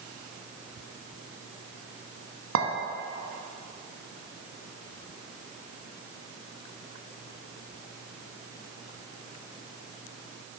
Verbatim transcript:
(no speech)